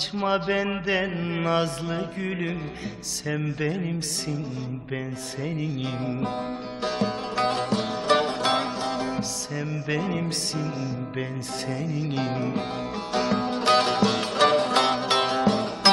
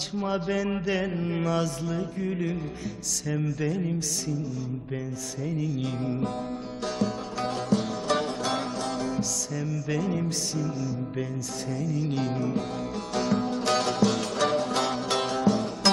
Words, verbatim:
Kaçma benden nazlı gülüm, sen benimsin, ben seninim. Sen benimsin, ben seninim.